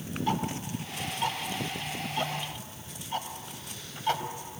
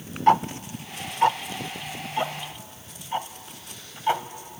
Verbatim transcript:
(no speech)